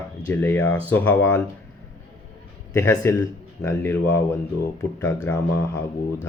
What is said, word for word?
ಜಿಲ್ಲೆಯ ಸೊಹವಾಲ್ ತೆಹಸಿಲ್ನಲ್ಲಿರುವ ಒಂದು ಪುಟ್ಟ ಗ್ರಾಮ ಹಾಗೂ